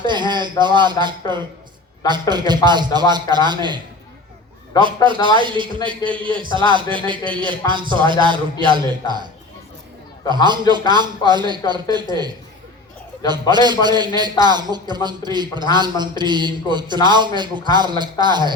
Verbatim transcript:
हैं दवा doctor doctor के पास दवा कराने, डॉक्टर दवाई लिखने के लिए सलाह देने के लिए पाँच सौ हजार रुपया लेता है। तो हम जो काम पहले करते थे, जब बड़े बड़े नेता, मुख्यमंत्री, प्रधानमंत्री, इनको चुनाव में बुखार लगता है